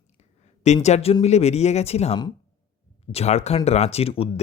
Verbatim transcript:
তিন চারজন মিলে বেরিয়ে গেছিলাম ঝাড়খণ্ড রাঁচির উদ্দেশ্যে।